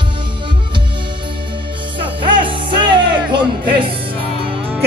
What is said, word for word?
Sapesse, contessa,